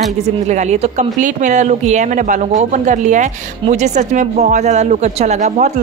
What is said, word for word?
हल्की सी लगा ली है। तो कंप्लीट मेरा लुक ये है, मैंने बालों को ओपन कर लिया है। मुझे सच में बहुत ज़्यादा लुक अच्छा लगा, बहुत